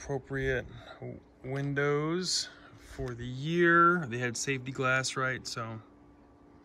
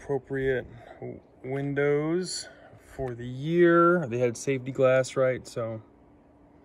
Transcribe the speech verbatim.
appropriate windows for the year. They had safety glass, right? So